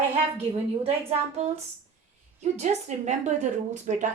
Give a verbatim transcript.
I have given you the examples. You just remember the rules, beta,